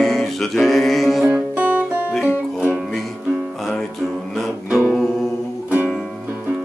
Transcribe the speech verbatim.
is a day they call me, I do not know.